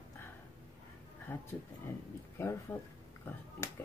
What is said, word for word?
had to uh, be careful because